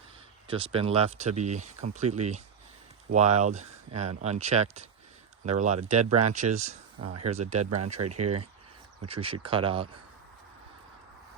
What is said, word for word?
just been left to be completely wild and unchecked. There were a lot of dead branches. Uh, here's a dead branch right here, which we should cut out.